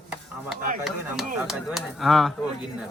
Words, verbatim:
આમાં કાકા જોઈ ને આમાં કાકા જોઈ ને હા તો ગિરનાર